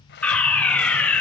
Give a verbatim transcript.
(no speech)